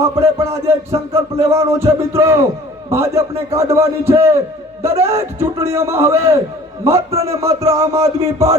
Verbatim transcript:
આપણે પણ આજે એક સંકલ્પ લેવાનો છે મિત્રો, ભાજપને કાઢવાની છે. દરેક ચૂંટણીઓમાં હવે માત્ર ને માત્ર આમ આદમી પાર્ટી